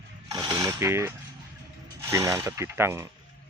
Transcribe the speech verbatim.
มาถึงเมื่อกี้ทีมงานก็ติดตั้ง